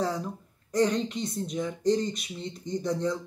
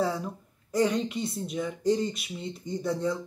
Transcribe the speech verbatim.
Henry Kissinger, Eric Schmidt e Daniel